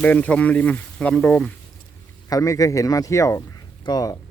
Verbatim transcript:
เดินชมริมลำโดมใครไม่เคยเห็นมาเที่ยวก็